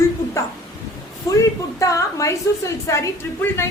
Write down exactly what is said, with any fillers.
full புட்டா full புட்டா Mysore silk sorry triple nine